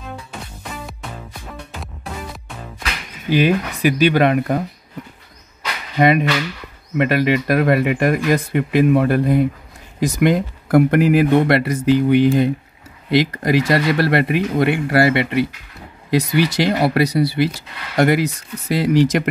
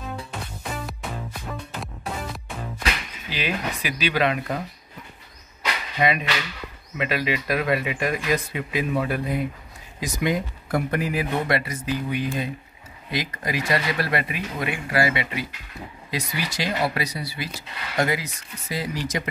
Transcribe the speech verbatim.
ये सिद्धि ब्रांड का hand held metal detector validator S fifteen model है। इसमें कंपनी ने दो बैटरीज दी हुई है, एक रिचार्जेबल बैटरी और एक ड्राई बैटरी। ये स्विच है, ऑपरेशन स्विच। अगर इससे नीचे